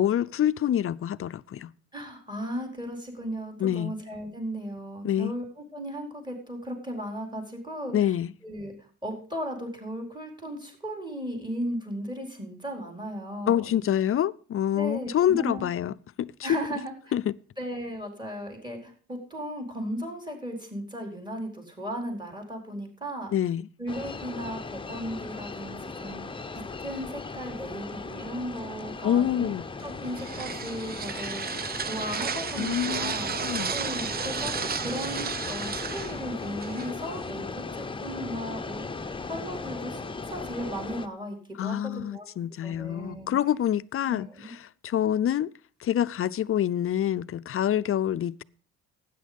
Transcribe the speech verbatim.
올 쿨톤이라고 하더라고요. 아 그러시군요. 또 너무 네. 잘 됐네요. 네. 겨울 쿨톤이 한국에 또 그렇게 많아 가지고 네. 그 없더라도 겨울 쿨톤 추구미인 분들이 진짜 어 많아요. 진짜요? 어 네. 처음 정말 들어봐요. 추구미. 네 맞아요. 이게 보통 검정색을 진짜 유난히 또 좋아하는 나라다 보니까 네. 블랙이나 버건디라든지 좀 짙은 색깔 네이비 이런 거가 어. 대표적인 색깔들을 다들 좋아하다 보니까 음. 네 그래서 그런 어 추구미를 위해서 메이크업 제품이나 옷 컬러들도 진짜 제일 많이 나와 있기도 아 하거든요 진짜요? 한국에. 그러고 보니까 네. 저는 제가 가지고 있는 그 가을 겨울 니트